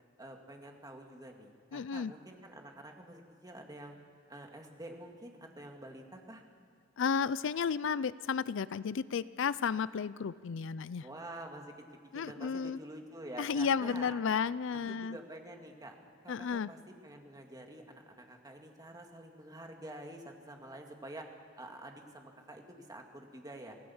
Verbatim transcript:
eee, pengen tahu juga nih, Kakak Mhm. mungkin kan anak-anaknya masih kecil ada yang, eee, SD mungkin atau yang balita kah? Eee, usianya lima ambe sama tiga Kak, jadi TK sama playgroup ini anaknya. Wah, masih kecil-kecil dan pasti Mhm. lucu-lucu ya Ah, Kak. iya bener Nah, aku banget. juga pengen nih Kak, Kakak kan Heeh. pasti pengen mengajari anak-anak Kakak ini cara saling menghargai satu sama lain supaya, eee, adik sama Kakak itu bisa akur juga ya.